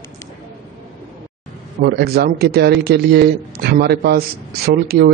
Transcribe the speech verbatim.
और एग्ज़ाम की तैयारी के लिए हमारे पास सोल्व किए हुए